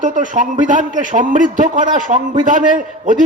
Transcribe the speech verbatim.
তো সংবিধানকে সমৃদ্ধ করা, সংবিধানের